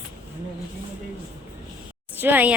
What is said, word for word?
જો અહીંયા